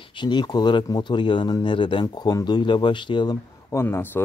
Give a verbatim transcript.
Şimdi ilk olarak motor yağının nereden konduğuyla başlayalım. Ondan sonra